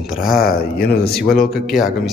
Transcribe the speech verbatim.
ನಂತರ ಏನು ಶಿವಲೋಕಕ್ಕೆ ಆಗಮಿಸಿ